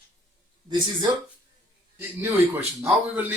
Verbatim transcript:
This is your new equation. Now we will need